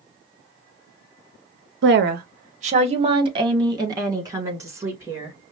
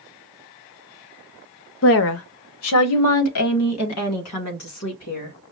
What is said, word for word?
clara shall you mind amy and annie comin' to sleep here?